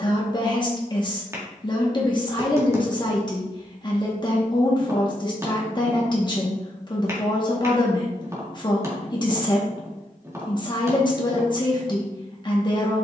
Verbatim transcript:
The best is learn to be silent in society and let thine own faults distract thine attention from the faults of other men. For it is said, in silence dwelleth safety, and thereon